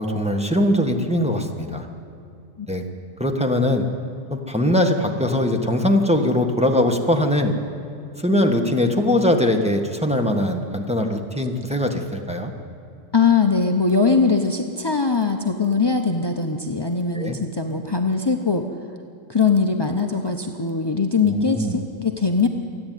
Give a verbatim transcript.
정말 실용적인 팁인 것 같습니다. 네. 그렇다면은 좀 밤낮이 바뀌어서 이제 정상적으로 돌아가고 싶어 하는 수면 루틴의 초보자들에게 추천할 만한 간단한 루틴 두세 가지 있을까요? 아 네. 뭐 여행을 해서 시차 적응을 해야 된다든지 아니면은 네. 진짜 뭐 밤을 새고 그런 일이 많아져 가지고 이 리듬이 음. 깨지게 되면